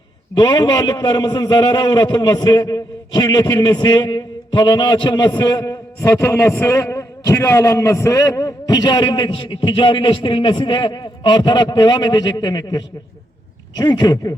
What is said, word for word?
Doğal varlıklarımızın zarara uğratılması, kirletilmesi, talana açılması, satılması, kiralanması, ticarileştirilmesi de artarak devam edecek demektir. Çünkü